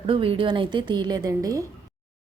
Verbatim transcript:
ఇప్పుడు వీడియోనైతే తీయలేదండి.